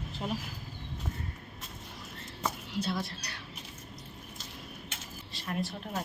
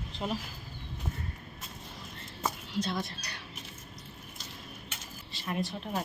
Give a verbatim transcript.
চলো যাওয়া যাক। সাড়ে ছটা বাজে।